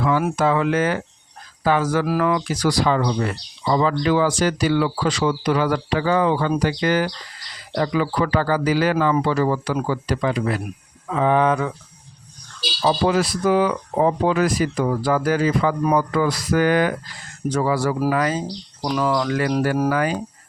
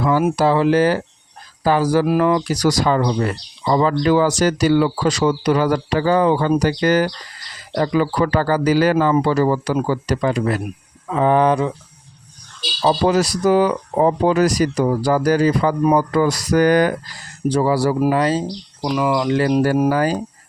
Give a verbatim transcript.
হন তাহলে তার জন্য কিছু ছাড় হবে। ওভারডিউ আছে তিন লক্ষ সত্তর হাজার টাকা, ওখান থেকে এক লক্ষ টাকা দিলে নাম পরিবর্তন করতে পারবেন। আর অপরিচিত অপরিচিত যাদের ইফাদ মোটরসে যোগাযোগ নাই, কোনো লেনদেন নাই,